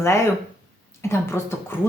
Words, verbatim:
Там просто круто.